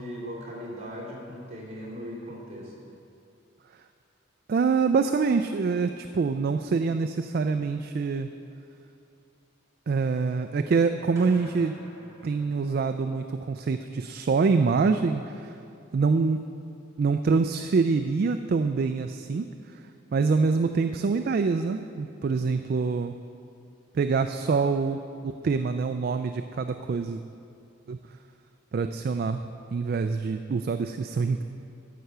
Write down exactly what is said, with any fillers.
de localidade com terreno e contexto? Ah, basicamente, é, tipo, não seria necessariamente. É, é que é- como a gente tem usado muito o conceito de só imagem, não, não transferiria tão bem assim, mas ao mesmo tempo são ideias, né? Por exemplo, pegar só o, o tema, né? O nome de cada coisa para adicionar, em vez de usar a descrição